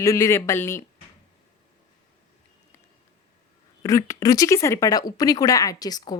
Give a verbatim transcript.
వెల్లుల్లి రెబ్బల్ని, రు రుచికి సరిపడా ఉప్పుని కూడా యాడ్ చేసుకోవాలి.